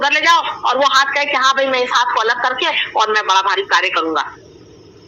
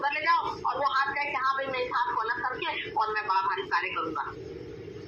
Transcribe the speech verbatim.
ले जाओ और वो हाथ कहे कि हाँ भाई मैं इस हाथ को अलग करके और मैं बड़ा भारी कार्य करूंगा।